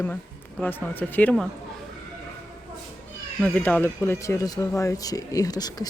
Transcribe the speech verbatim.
Класна оця фірма. Ми віддали, були ці розвиваючі іграшки.